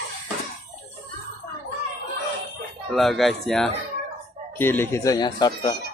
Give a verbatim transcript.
ल गाइस यहाँ के लेखेछ यहाँ सर्ट